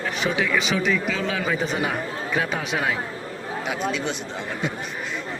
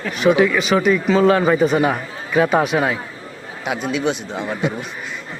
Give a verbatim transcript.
সঠিক সঠিক মূল্যায়ন পাইতেছে না, ক্রেতা আসে নাই।